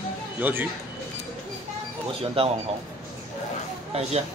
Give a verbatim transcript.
邮局，我喜欢当网红，看一下。